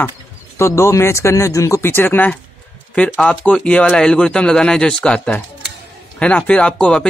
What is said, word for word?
तो दो मैच करने जिनको पीछे रखना है, फिर आपको ये वाला एल्गोरिथम लगाना है जो इसका आता है है ना। फिर आपको वापस